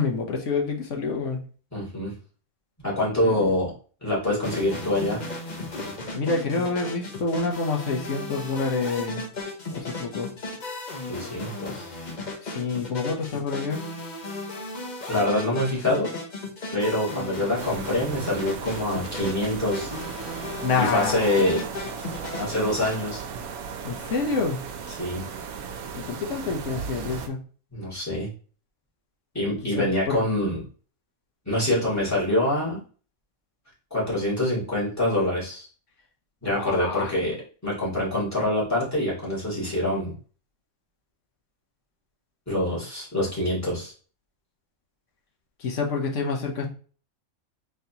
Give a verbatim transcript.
Mismo precio desde que salió, güey. Uh-huh. ¿A cuánto la puedes conseguir tú allá? Mira, creo haber visto una como a seiscientos dólares hace poco. seiscientos. Sí, ¿cómo cuánto está por allá? La verdad no me he fijado, pero cuando yo la compré me salió como a quinientos. Nah. Y fue hace, hace dos años. ¿En serio? Sí. ¿Y por qué tanta diferencia de eso? No sé. Y, y sí, venía por... con... No es cierto, me salió a cuatrocientos cincuenta dólares. Ya me acordé ah. porque me compré en control aparte y ya con eso se hicieron los, los quinientos. Quizá porque estáis más cerca